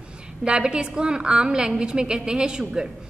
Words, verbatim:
Diabetes को हम आम लैंग्वेज में कहते हैं शुगर।